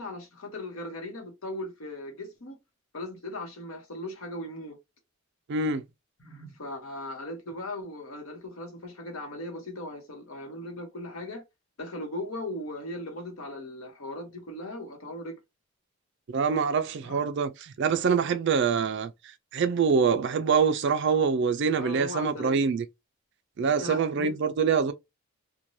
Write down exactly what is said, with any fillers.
علشان خاطر الغرغرينة بتطوّل في جسمه، فلازم تتقطع عشان ما يحصلّوش حاجة ويموت. إمم. فقالت له بقى و قالت له: "خلاص ما فيهاش حاجة، دي عملية بسيطة وهيصل وهيعملوا له رجله وكل حاجة." دخلوا جوّه وهي اللي مضت على الحوارات دي كلّها وقطعوا له رجله. لا ما اعرفش الحوار ده. لا بس انا بحب بحبه بحبه قوي الصراحه، هو وزينب اللي آه، هي هو سما عسلية. ابراهيم دي. لا هي سما ابراهيم عسلية. برضه ليها ذوق.